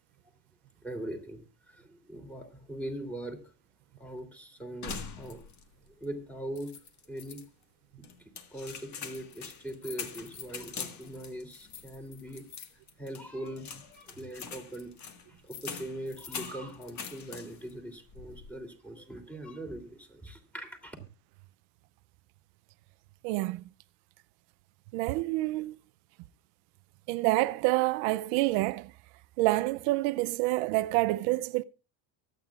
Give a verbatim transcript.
everything. Wa- will work out somehow without any consequent strategies. While optimize can be helpful, planned open opportunities become harmful when it is response the responsibility and the relations. Yeah. Then in that the I feel that learning from the dis- like a difference between